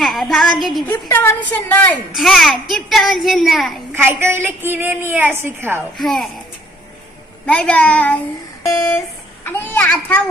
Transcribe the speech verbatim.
হ্যাঁ বাবাকে দিব। টিপটা মানুষের নাই। হ্যাঁ টিপটা মানুষের নাই। খাইতে হইলে কিনে নিয়ে আসি খাও। হ্যাঁ বাই বাই। আরে আঠা